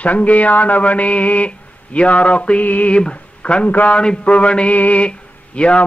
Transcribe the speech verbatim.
சங்கையானவனே, யா Raqeeb கண்காணிப்பவனே, யா